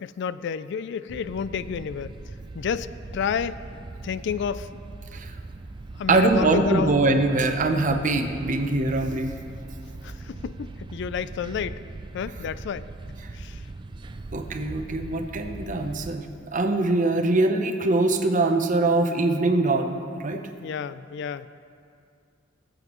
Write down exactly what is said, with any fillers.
It's not there. You, it, it won't take you anywhere. Just try thinking of, I I mean, don't walking want to go around. anywhere. I'm happy being here only. You like sunlight, huh? That's why. Okay, okay. What can be the answer? I'm re- really close to the answer of evening dawn, right? Yeah, yeah.